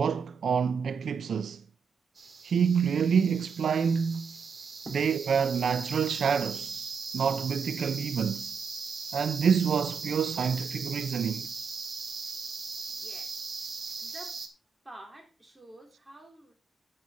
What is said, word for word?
work on eclipses. He clearly explained they were natural shadows, not mythical events. And this was pure scientific reasoning. Yes. The part shows how